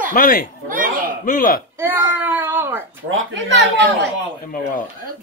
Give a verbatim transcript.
Mommy. Money. Moolah. In my wallet. In my wallet. In my wallet.